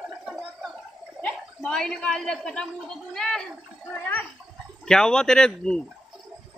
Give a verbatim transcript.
भाई निकाल दे, खत्म हुआ तो तूने। क्या हुआ तेरे